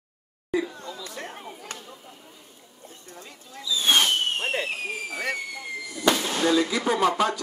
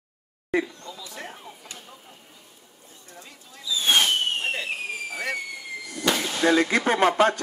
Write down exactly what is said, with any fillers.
Como sea, este David, tú dime. A ver. Del equipo Mapache.